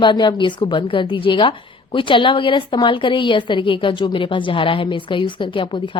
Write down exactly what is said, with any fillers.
बाद में आप गैस को बंद कर दीजिएगा। कोई चलना वगैरह इस्तेमाल करें या इस तरीके का जो मेरे पास जहारा है मैं इसका यूज करके आपको दिखा